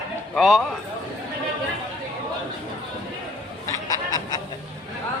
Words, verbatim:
Có.